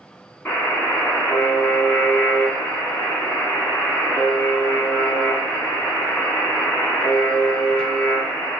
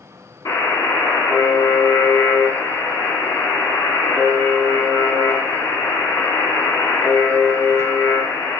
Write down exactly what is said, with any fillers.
(no speech)